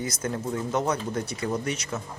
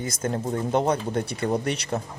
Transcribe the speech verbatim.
Їсти не будемо давати, буде тільки водичка.